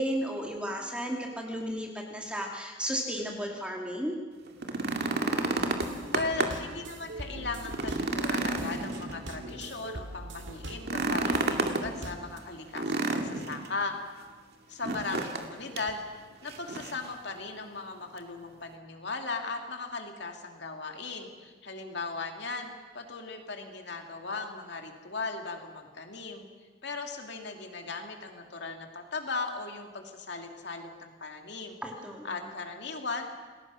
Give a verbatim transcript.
o iwasan kapag lumilipat na sa sustainable farming? Well, hindi naman kailangang talikuran agad ang mga tradisyon o pamahiin kapag lumilipat sa mga kalikasan pagsasaka. Sa maraming komunidad, napagsasama pa rin ang mga makalumang paniniwala at mga kalikasang gawain. Halimbawa niyan, patuloy pa rin ginagawa ang mga ritual bago magtanim, pero sabay na ginagamit ang natural na pataba o yung pagsasalit-salit ng pananim. Ito. At karaniwan,